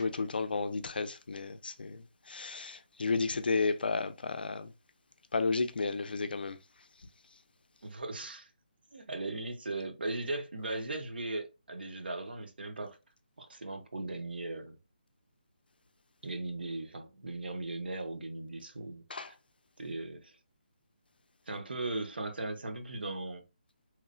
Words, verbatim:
jouer tout le temps le vendredi treize, mais c'est... Je lui ai dit que c'était pas, pas, pas logique, mais elle le faisait quand même. À la limite, euh, bah, j'ai, déjà, bah, j'ai déjà joué à des jeux d'argent, mais c'était même pas forcément pour gagner, euh, gagner des, enfin, devenir millionnaire ou gagner des sous. C'est, euh, c'est un peu, enfin, c'est un peu plus dans,